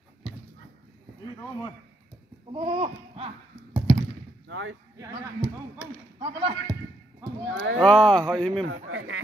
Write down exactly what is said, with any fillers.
Đi đâu rồi? Come on. Nice. Rồi, hỏi mình.